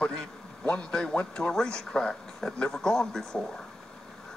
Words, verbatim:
But he one day went to a racetrack, had never gone before.